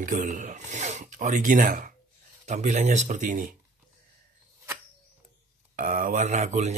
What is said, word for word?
Single original, tampilannya seperti ini. Uh, warna goldnya